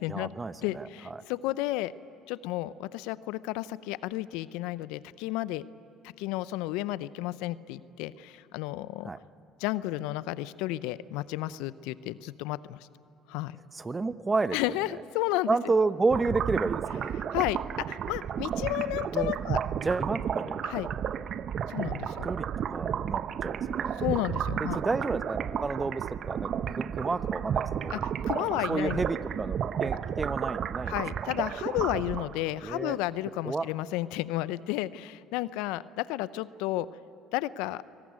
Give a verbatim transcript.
ていや、なっ危ないですよね。て、はい。そこでちょっともう私はこれから先歩いていけないので、滝まで滝のその上まで行けませんって言って、あの、はい。ジャングルの中で一人で待ちますって言ってずっと待ってました。はい。それも怖いですよね。そうなんですよ。ちゃんと合流できればいいですけど。はい。あ、ま、道はなんともう、なく邪魔とかではい。そうなんですよ。一人とかなっちゃうんですよね。そうなんですよ。え、それはい。大丈夫なんですかね？他の動物とか、なんか、く熊とかわかんないですけど、あ、熊はいそういうないです。蛇とかの危険危険はないないんではい、すか？ただハブはいるので、ハブええ、が出るかもし怖っ。れませんって言われて、なんか、だからちょっと誰か